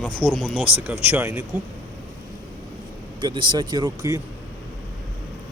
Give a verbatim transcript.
На форму носика в чайнику. п'ятдесяті роки.